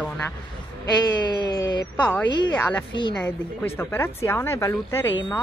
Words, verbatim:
E poi alla fine di questa operazione valuteremo